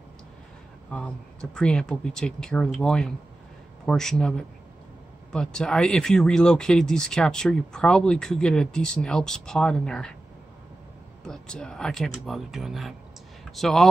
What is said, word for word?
Um, the preamp will be taking care of the volume portion of it. But uh, I, if you relocated these caps here, you probably could get a decent Alps pod in there. But uh, I can't be bothered doing that. So I'll